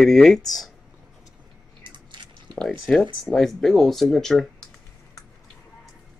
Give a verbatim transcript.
eighty-eight. Nice hit. Nice big old signature.